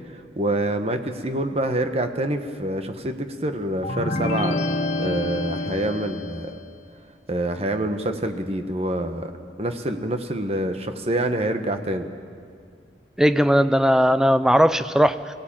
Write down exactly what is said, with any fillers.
ومايكل سي هول بقى هيرجع تاني في شخصية ديكستر في شهر سبعة. آه، هيعمل آه، هيعمل مسلسل جديد، هو نفس ال... نفس الشخصية يعني، هيرجع تاني. ايه الجمال ده؟ انا انا ما اعرفش بصراحه.